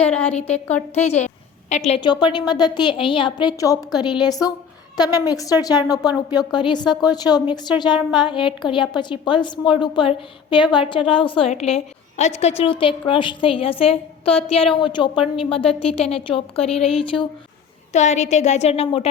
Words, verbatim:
આ રીતે કટ થઈ જાય એટલે ચોપરની મદદથી અહીં આપણે ચોપ કરી લેશું। તમે મિક્સર જારનો પણ ઉપયોગ કરી શકો છો। મિક્સર જારમાં એડ કર્યા પછી પલ્સ મોડ ઉપર બે વાર ચલાવશો એટલે અચકચરું તે ક્રશ થઈ જશે। તો અત્યારે હું ચોપરની મદદથી તેને ચોપ કરી રહી છું। તો આ રીતે ગાજરના મોટા